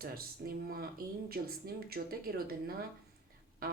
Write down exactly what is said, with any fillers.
ನಿಮ್ಮ ಏಂಜಲ್ಸ್ ನಿಮ್ಮ ಜೊತೆಗಿರೋದನ್ನು